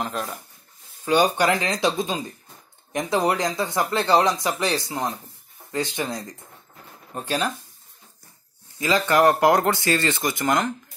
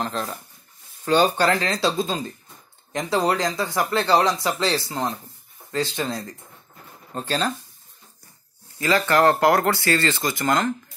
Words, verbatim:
మనకు అక్కడ flow of current అనేది తగ్గుతుంది. ఎంత వోల్ట్ ఎంత సప్లై కావాలో అంత సప్లై ఇస్తుంది మనకు రెసిస్టర్ అనేది. ఓకేనా, ఇలా పవర్ కూడా సేవ్ చేసుకోవచ్చు మనం.